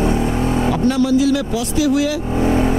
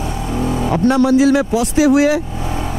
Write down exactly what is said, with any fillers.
अपना मंजिल में पहुंचते हुए